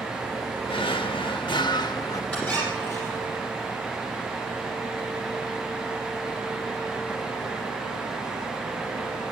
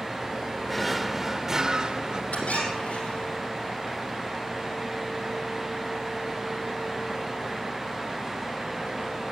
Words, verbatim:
(no speech)